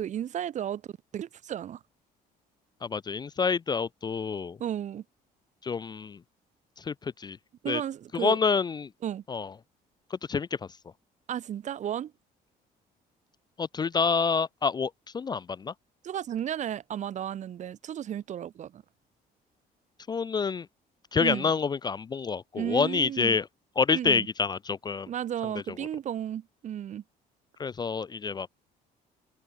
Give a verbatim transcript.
인사이드 아웃도 되게 슬프지 않아? 아 맞아. 인사이드 아웃도 어. 좀 슬프지. 근데 그건 그 그거는 응. 어 그것도 재밌게 봤어. 아 진짜? 원? 어 둘 다 아 워, 투는 안 봤나? 투가 작년에 아마 나왔는데 투도 재밌더라고 나는. 투는 기억이 안 음. 나는 거 보니까 안 본 거 같고 원이 이제 음. 어릴 때 음. 얘기잖아 조금 맞아. 그 상대적으로. 빙봉. 음. 그래서 이제 막